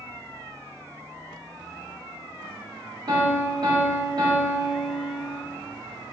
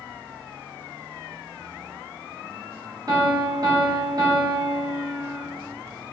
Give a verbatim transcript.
(no speech)